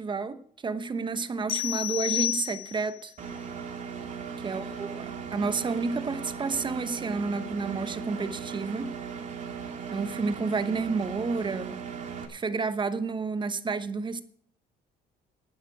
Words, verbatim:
que é um filme nacional chamado O Agente Secreto, que é o, a nossa única participação esse ano na, na mostra competitiva. É um filme com Wagner Moura, que foi gravado no, na cidade do Recife.